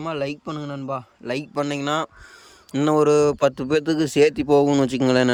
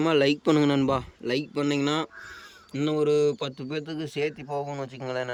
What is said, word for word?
Like பண்ணுங்க நண்பா. Like பண்ணிங்கன்னா இன்னும் ஒரு பத்து பேர்த்துக்கு சேர்த்து போகும்னு வச்சுக்கோங்களேன்.